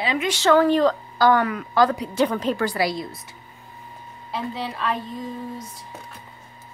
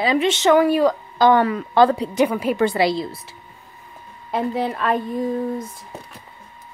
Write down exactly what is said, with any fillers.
I'm just showing you um, all the p different papers that I used. And then I used